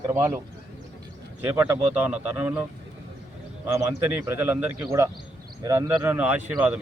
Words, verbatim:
క్రమాలు చేపట్టబోతా ఉన్న తరుణంలో మా మంత్రిని ప్రజలందరికీ కూడా మీరందరూ నన్ను ఆశీర్వాదం